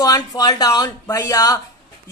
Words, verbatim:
won't fall down, bhaiya.